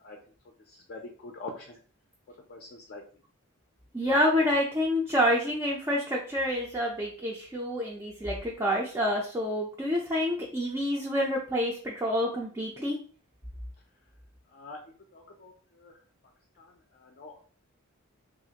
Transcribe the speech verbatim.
I think so. This is very good option for the persons like me. Yeah, but I think charging infrastructure is a big issue in these electric cars. Uh, so, do you think E Vs will replace petrol completely? Uh, if we talk about uh, Pakistan, uh, no,